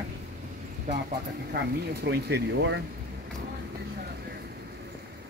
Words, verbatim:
Tem uma placa aqui, caminho pro interior.